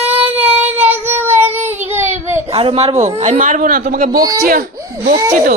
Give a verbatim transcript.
আরো মারবো? আমি মারবো না, তোমাকে বকছি বকছি তো।